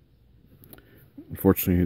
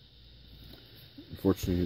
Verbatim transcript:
Unfortunately,